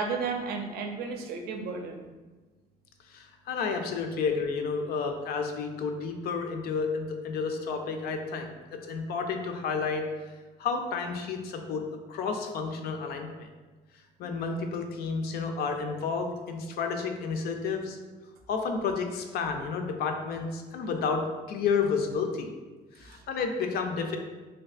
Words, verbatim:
rather than an administrative burden. And I absolutely agree. You know, uh, as we go deeper into, into into this topic, I think it's important to highlight how timesheets support a cross-functional alignment. When multiple teams, you know, are involved in strategic initiatives, often projects span, you know, departments and without clear visibility, and it becomes difficult.